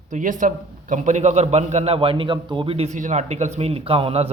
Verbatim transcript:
तो ये सब कंपनी को अगर बंद करना है वाइंडिंग का तो भी डिसीजन आर्टिकल्स में ही लिखा होना